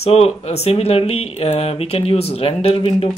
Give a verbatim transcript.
So uh, similarly, uh, we can use render window